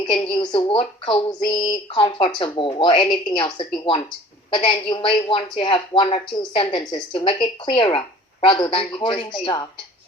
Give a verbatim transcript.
You can use the word cozy, comfortable, or anything else that you want. But then you may want to have one or two sentences to make it clearer, rather than Recording you just say, stopped.